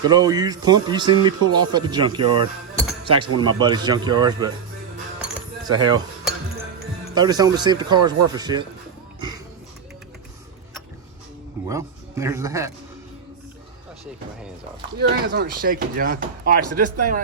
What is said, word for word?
Good old used pump you seen me pull off at the junkyard. It's actually one of my buddy's junkyards, but it's a hell. Throw this on to see if the car is worth a shit. Well, there's that. I'm shaking my hands off. Your hands aren't shaky, John. All right, so this thing right